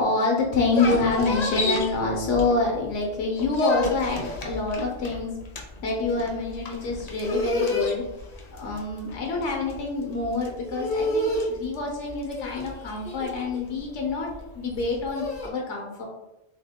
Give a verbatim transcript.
all the things you have mentioned, and also uh, like you also had a lot of things that you have mentioned, which is really very good. Um, I don't have anything more because I think rewatching is a kind of comfort, and we cannot debate on our comfort.